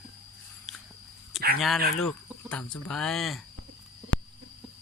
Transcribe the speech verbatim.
กินยาเลยลูกตามสบาย